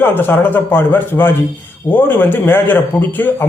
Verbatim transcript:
அந்த சரணத்தை பாடுவார் சிவாஜி. ஓடி வந்து மேஜரை பிடிச்சி